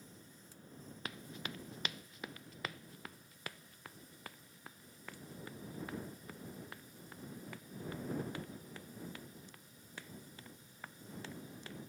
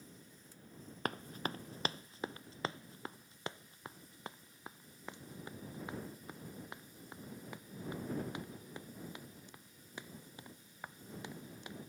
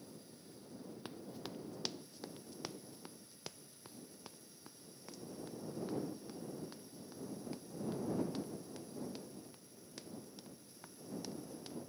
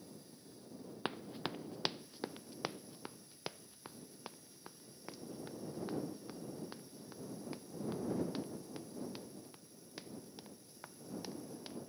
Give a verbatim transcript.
(no speech)